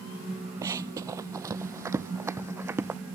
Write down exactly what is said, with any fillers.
(no speech)